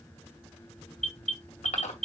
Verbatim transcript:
(no speech)